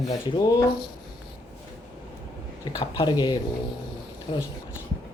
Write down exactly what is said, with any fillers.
마찬가지로 이제 가파르게 이렇게 털어주는 거지.